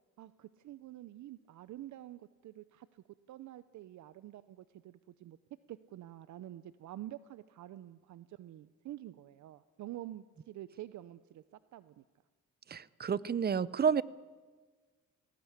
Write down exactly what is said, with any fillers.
아 그 친구는 이 아름다운 것들을 다 두고 떠날 때 '이 아름다운 걸 제대로 보지 못했겠구나.'라는 인제 완벽하게 다른 관점이 생긴 거예요. 경험치를 제 경험치를 쌓다 보니까. 그렇겠네요. 그러면